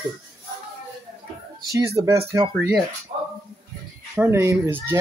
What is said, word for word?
She's the best helper yet. Her name is Jack.